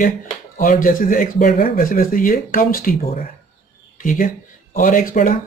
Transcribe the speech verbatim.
है, और जैसे जैसे एक्स बढ़ रहा है वैसे वैसे ये कम स्टीप हो रहा है, ठीक है। और एक्स बढ़ा